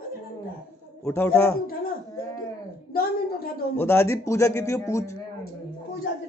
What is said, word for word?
उठा उठा दो मिनट उठा दो। वो दादी पूजा की थी, वो पूछ पूजा